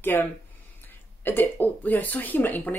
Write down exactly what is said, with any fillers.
Det, och jag är så himla imponerad